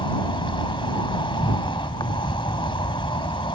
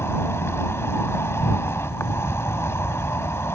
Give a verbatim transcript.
(no speech)